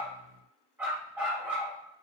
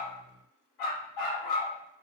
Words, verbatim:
(no speech)